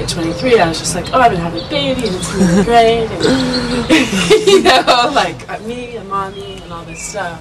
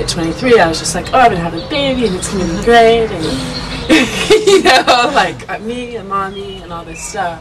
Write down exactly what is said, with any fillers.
At twenty-three, I was just like, oh, I'm gonna have a baby and it's gonna be great, and you know, like me, a mommy, and all this stuff.